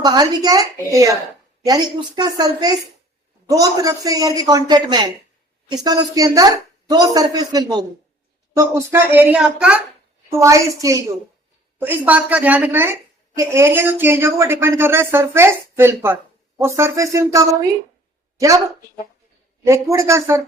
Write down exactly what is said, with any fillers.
बाहर भी क्या है, एयर, यानी उसका सरफेस दो तरफ से एयर के कांटेक्ट में है, इसका उसके अंदर दो सरफेस फिल्म होगी, तो उसका एरिया आपका ट्वाइस चेंज होगा। तो इस बात का ध्यान रखना है कि एरिया जो चेंज होगा वो डिपेंड कर रहा है सरफेस फिल्म पर। और सरफेस फिल्म कब होगी, जब लिक्विड का सर